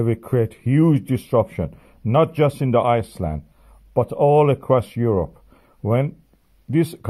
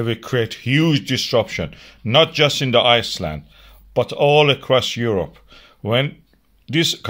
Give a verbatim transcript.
It will create huge disruption, not just in the Iceland, but all across Europe. When this